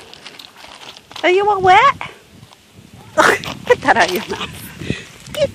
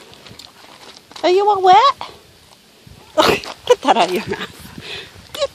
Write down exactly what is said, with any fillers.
Are you all wet? Oh, get that out of your mouth.